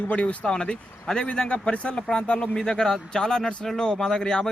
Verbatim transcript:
దిగుబడి ఇస్తూ ఉన్నది. అదేవిధంగా పరిసర ప్రాంతాల్లో మీ దగ్గర చాలా నర్సరీలో మా దగ్గర యాభై